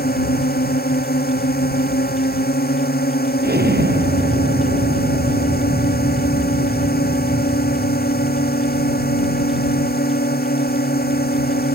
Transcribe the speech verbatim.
(no speech)